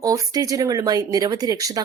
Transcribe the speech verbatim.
of stage ഇനങ്ങളുമായി നിരവധി രക്ഷിതാക്കൾ